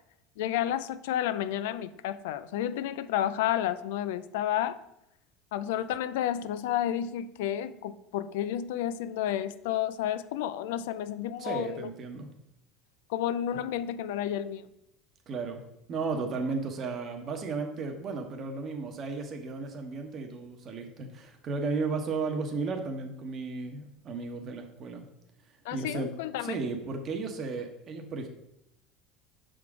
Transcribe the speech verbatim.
Llegué a las ocho de la mañana a mi casa. O sea, yo tenía que trabajar a las nueve. Estaba absolutamente destrozada y dije, ¿qué? Co- ¿Por qué yo estoy haciendo esto? ¿Sabes? Como, no sé, me sentí Sí, te como, entiendo. como en un ambiente que no era ya el mío. Claro. No, totalmente. O sea, básicamente, bueno, pero lo mismo. O sea, ella se quedó en ese ambiente y tú saliste. Creo que a mí me pasó algo similar también con mis amigos de la escuela. ¿Ah, Ellos sí? se, Cuéntame. sí, porque ellos se, ellos por,